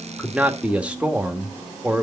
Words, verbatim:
could not be a storm or